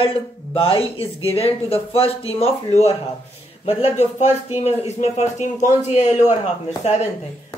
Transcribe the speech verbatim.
By is given to the first team of lower half. मतलब जो first team है, इसमें फर्स्ट टीम कौन सी है लोअर हाफ में, सेवेंथ है।